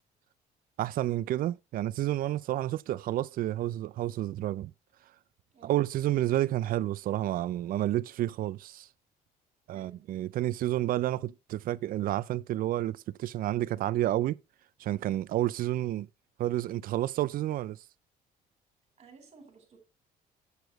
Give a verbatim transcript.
احسن من كده يعني سيزون واحد الصراحه، انا شفت خلصت هاوس هاوس اوف دراجون. اول سيزون بالنسبه لي كان حلو الصراحه، ما, ما مليتش فيه خالص. يعني تاني سيزون بقى اللي انا كنت فاكر، اللي عارفه انت اللي هو الاكسبكتيشن عندي كانت عاليه قوي، عشان كان اول سيزون خالص. انت خلصت اول سيزون ولا لسه؟ انا لسه ما خلصتوش.